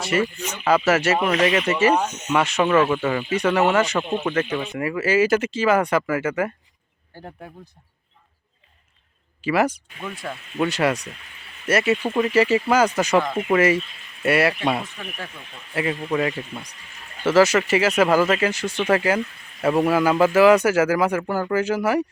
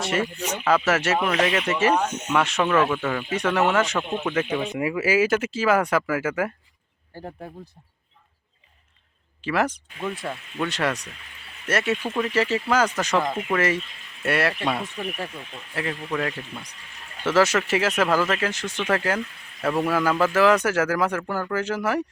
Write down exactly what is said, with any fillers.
দিচ্ছি, আপনারা যে কোনো জায়গা থেকে মাছ সংগ্রহ করতে পারেন। পিছনে ওনার সব পুকুর দেখতে পাচ্ছেন। এইটাতে কি মাছ আছে আপনার? এটাতে এটাতে গুলশা। কি মাছ? গুলশা। গুলশা আছে। এক এক পুকুরে কি এক এক মাছ না সব পুকুরেই এক মাছ? এক এক পুকুরে এক এক মাছ। তো দর্শক ঠিক আছে, ভালো থাকেন, সুস্থ থাকেন, এবং ওনার নাম্বার দেওয়া আছে, যাদের মাছের পোনার প্রয়োজন হয়